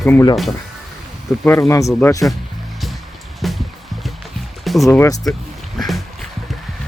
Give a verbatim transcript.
акумулятор. Тепер в нас задача завести